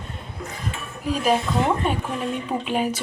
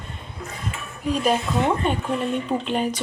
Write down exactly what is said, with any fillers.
এই দেখো এখন আমি পুকলায়